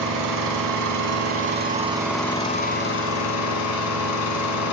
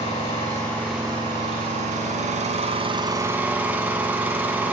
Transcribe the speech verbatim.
(no speech)